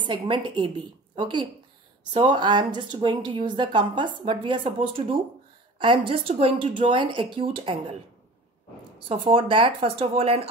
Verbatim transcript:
segment A B. Okay. So I am just going to use the compass. What we are supposed to do? I am just going to draw an acute angle. So for that, first of all, an